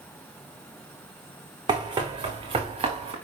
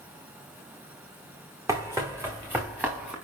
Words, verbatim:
(no speech)